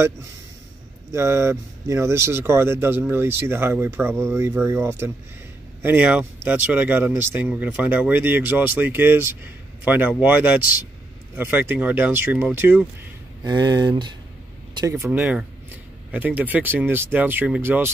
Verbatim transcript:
But, uh, you know, this is a car that doesn't really see the highway probably very often. Anyhow, that's what I got on this thing. We're going to find out where the exhaust leak is, find out why that's affecting our downstream O two, and take it from there. I think that fixing this downstream exhaust